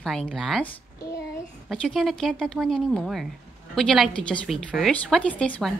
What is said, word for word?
magnifying glass? Yes. But you cannot get that one anymore. Would you like to just read first? What is this one?